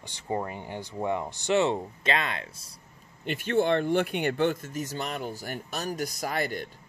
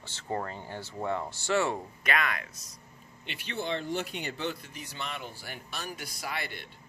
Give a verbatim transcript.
scoring as well. So, guys, if you are looking at both of these models and undecided